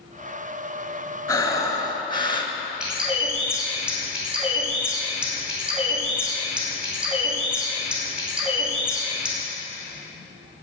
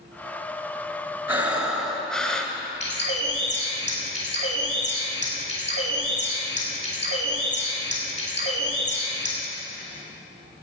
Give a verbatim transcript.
(no speech)